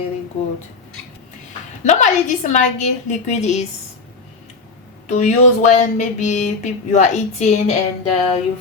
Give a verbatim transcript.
Very good. Normally this Maggi liquid is to use when maybe you are eating and uh, you